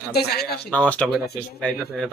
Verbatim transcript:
নামাজটা পড়ে শেষ